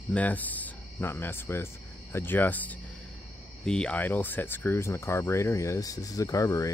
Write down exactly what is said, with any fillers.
mess, not mess with, adjust the idle set screws in the carburetor. Yes, this is a carburetor.